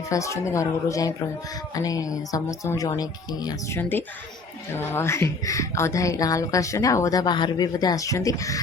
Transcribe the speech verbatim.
आसुँच घर घर जाए माने समस्त जनईकि आसुँच अधा गाँ लोक आधा बाहर भी बोधे आसुँच।